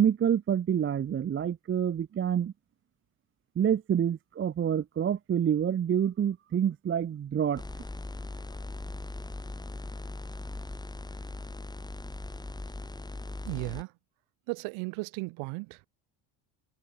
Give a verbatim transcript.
chemical fertilizer like uh, we can less risk of our crop failure due to things like drought. Yeah, that's an interesting point.